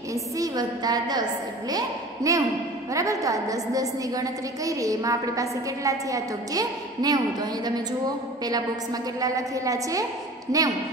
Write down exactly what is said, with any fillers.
એંસી વત્તા દસ એટલે નેવું બરાબર। તો આ દસ દસ ની ગણતરી કરી એમાં આપણી પાસે કેટલા થયા તો કે નેવું। તો અહીં તમે જુઓ પહેલા બોક્સમાં કેટલા લખેલા છે નેવું।